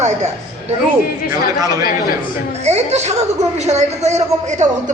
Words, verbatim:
এটা রূপ এই তো সাদা তো কোনো বিষয় না, এটা তো এরকম এটাও হতে